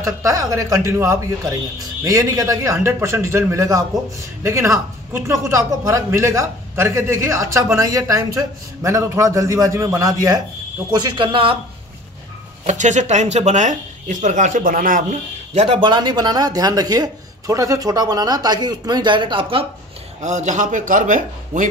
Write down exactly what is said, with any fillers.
सकता है अगर ये कंटिन्यू आप ये करेंगे। मैं ये नहीं कहता कि हंड्रेड परसेंट रिजल्ट मिलेगा आपको, लेकिन हाँ कुछ ना कुछ आपको फ़र्क मिलेगा। करके देखिए, अच्छा बनाइए टाइम से। मैंने तो थोड़ा जल्दीबाजी में बना दिया है, तो कोशिश करना आप अच्छे से टाइम से बनाएं। इस प्रकार से बनाना है आपने, ज़्यादा बड़ा नहीं बनाना है, ध्यान रखिए। छोटा से छोटा बनाना है ताकि उसमें डायरेक्ट आपका जहाँ पे कर्व है वहीं